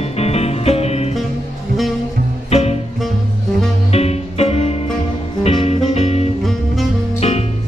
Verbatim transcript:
(no speech)